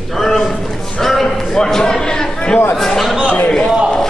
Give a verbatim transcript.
Turn him. Turn him. Watch. Watch.